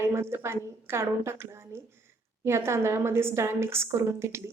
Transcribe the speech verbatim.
कढईमधलं पाणी काढून टाकलं आणि या तांदळामध्येच डाळ मिक्स करून घेतली.